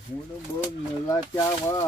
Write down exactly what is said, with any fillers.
હું બોલ મેલા ચા